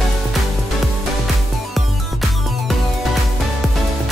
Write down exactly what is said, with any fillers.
(no speech)